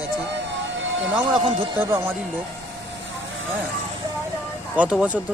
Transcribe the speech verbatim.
গেছে, এনাও এখন ধরতে হবে আমারই লোক। হ্যাঁ, কত বছর